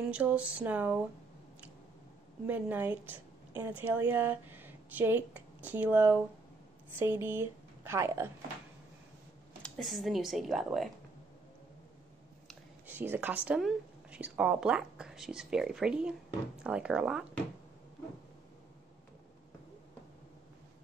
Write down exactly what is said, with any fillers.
Angel, Snow, Midnight, Anatalia, Jake, Kilo, Sadie, Kaya. This is the new Sadie, by the way. She's a custom. She's all black. She's very pretty. I like her a lot.